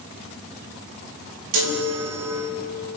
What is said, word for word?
(no speech)